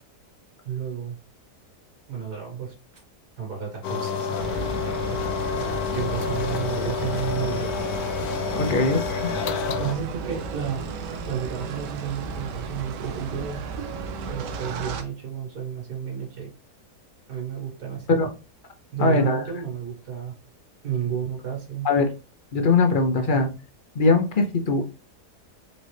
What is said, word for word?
Luego, bueno, de ambos, ambos datas cosas. Ok. Hecho con su animación bien hecha. A mí me gustan así. Pero, a ver, a ver. No me gusta ninguno casi. A ver, yo tengo una pregunta. O sea, digamos que si tú